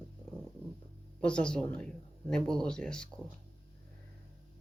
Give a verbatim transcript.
поза зоною, не було зв'язку.